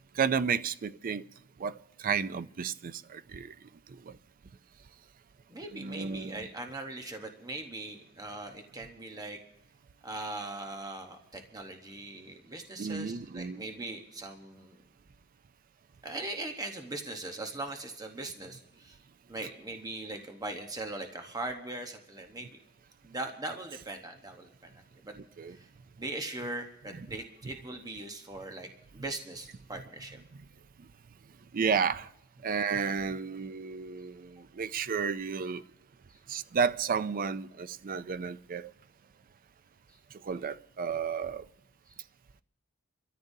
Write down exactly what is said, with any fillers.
Kind of makes me think what kind of business are they into? What? Maybe, maybe I, I'm not really sure, but maybe uh, it can be like uh, technology businesses, like Mm-hmm. maybe some any, any kinds of businesses, as long as it's a business, may, maybe like a buy and sell or like a hardware, something like maybe that that will depend on that will depend on you. But Okay. be assured that they, it will be used for like business partnership. Yeah, and make sure you that someone is not gonna get to call that uh